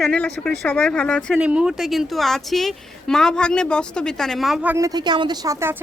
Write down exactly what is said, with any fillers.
Channel আশা করি সবাই ভালো আছেন। এই মুহূর্তে কিন্তু আছি মা ভাগ্নে বস্ত্র বিতানে। মা ভাগ্নে থেকে আমাদের সাথে আছে